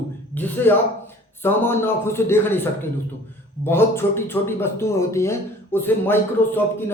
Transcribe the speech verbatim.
जिसे आप सामान्य आँखों से देख नहीं सकते दोस्तों। बहुत छोटी छोटी वस्तुएं होती हैं, उसे माइक्रोस्कोप की